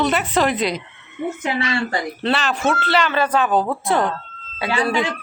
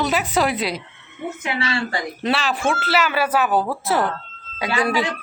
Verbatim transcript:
দেখছো ওই যে না ফুটলে আমরা যাবো বুঝছো একদিন